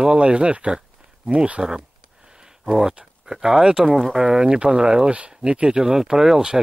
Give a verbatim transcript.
Звала их, знаешь как, мусором. Вот. А этому э, не понравилось. Никитин, он провел